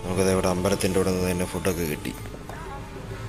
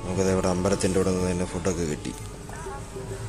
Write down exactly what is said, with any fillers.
നമുക്കത് ഇവിടെ അമ്പലത്തിൻ്റെ ഇവിടെ നിന്ന് തന്നെ ഫുഡൊക്കെ കിട്ടി.